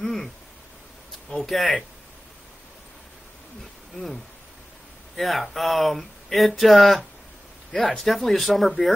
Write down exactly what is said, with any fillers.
Mm. Okay. Mm. Yeah. Um, it. Uh, yeah, it's definitely a summer beer.